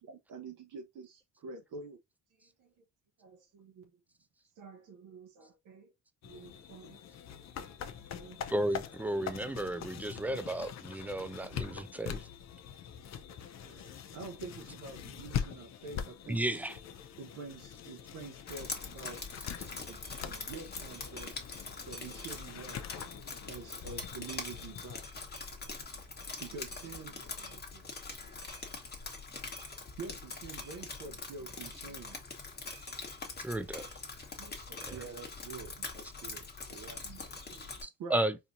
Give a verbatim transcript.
I need to get this correct. Go ahead. Do you think it's because we start to lose our faith? Or, or remember, we just read about, you know, not losing faith. I don't think it's about losing our faith. I think yeah. It brings, it brings forth uh, a guilt concept that we shouldn't have as, as believers in Christ. Because sin, guilt and sin brings forth guilt and shame. Sure it does. Yeah, that's good. That's good. Uh,